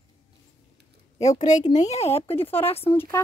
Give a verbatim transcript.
Eu creio que nem é época de floração de café.